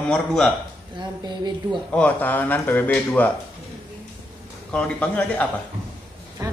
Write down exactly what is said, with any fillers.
Nomor dua. Tahanan P W B dua. Oh, tahanan P W B dua. Kalau dipanggil adik apa?